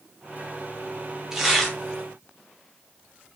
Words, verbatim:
(no speech)